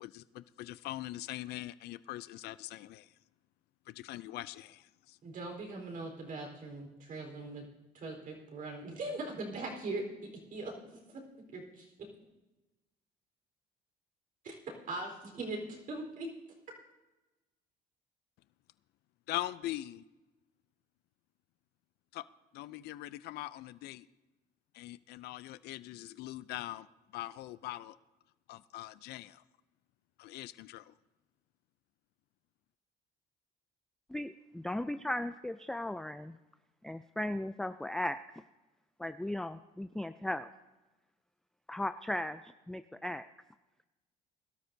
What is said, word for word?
with, with, with your phone in the same hand and your purse inside the same hand, but you claim you wash your hands. Don't be coming out the bathroom traveling with toilet paper on the back of your heel. Your shoe. I've seen it too many times. Don't be, don't be getting ready to come out on a date and, and all your edges is glued down by a whole bottle of uh, jam, of edge control. Be, don't be trying to skip showering and spraying yourself with Axe. Like we don't, we can't tell. Hot trash mixed with Axe.